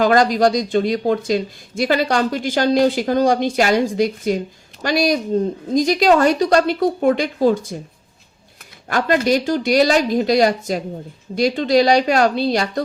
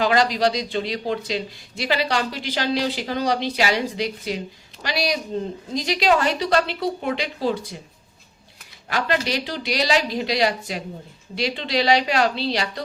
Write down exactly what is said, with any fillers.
ঝগড়া বিবাদে জড়িয়ে পড়ছেন, যেখানে কম্পিটিশন নেও সেখানেও আপনি চ্যালেঞ্জ দেখছেন, মানে নিজেকে অহেতুক আপনি খুব প্রোটেক্ট করছেন। আপনার ডে টু ডে লাইফ ঘেঁটে যাচ্ছে একবারে, ডে টু ডে লাইফে আপনি এত